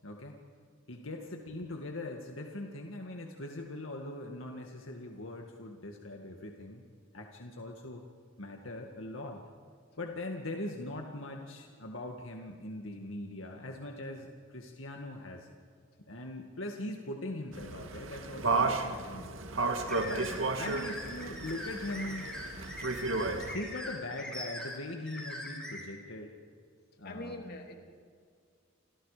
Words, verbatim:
Okay, he gets the team together. It's a different thing. I mean, it's visible, although not necessarily words would describe everything. Actions also matter a lot, but then there is not much about him in the media as much as Cristiano has it. And plus he's putting himself out there. That's what Bosch power scrub dishwasher, look at him, three feet away. He's not a bad guy. The way he has been projected, I uh, mean, it,